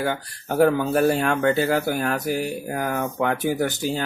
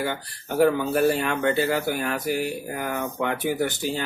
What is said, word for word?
अगर मंगल यहाँ बैठेगा तो यहाँ से पांचवी दृष्टि